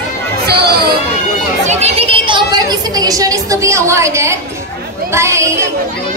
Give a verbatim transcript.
So, certificate of participation is to be awarded by